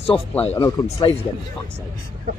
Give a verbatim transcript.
Soft play. I know I call them slaves again, for fuck's sake.